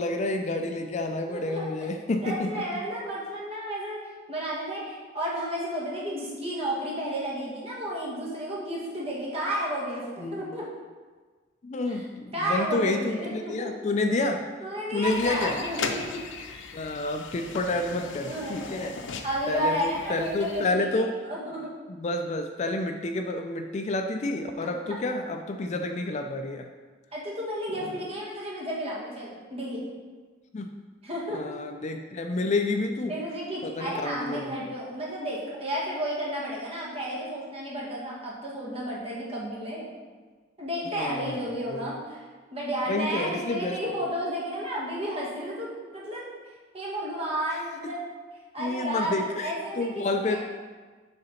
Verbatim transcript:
लग रहा है एक गाड़ी लेके आना पड़ेगा मुझे। बनाते थे और हम ऐसे बोलते थे कि जिसकी नौकरी पहले लगेगी ना वो एक दूसरे को गिफ्ट देंगे। कहाँ है वो गिफ्ट? तो वही तूने दिया तूने दिया तूने दिया क्या? अब टिट फॉर टैट मत कर, ठीक है? पहले तो पहले तो बस बस पहले मिट्टी के मिट्टी खिलाती थी और अब तो क्या, अब तो पिज्जा तक नहीं खिला पा रही है। अच्छा तू पहले गिफ्ट लेके आया, तुझे पिज्जा खिलाऊंगी, चल डेली। देख मिलेगी भी तू, पता नहीं कहाँ पे। मतलब देख यार फिर वही करना पड़ेगा ना, पहले तो सोचना नहीं पड़ता था, अब तो सोचना पड़ता है कि कब मिले। देखते हैं अभी जो भी होगा। बट यार मैं तेरी फोटोज देख रही हूँ, मैं अभी भी हंस रही हूँ। तो मतलब हे भगवान, अरे यार तू कॉल पे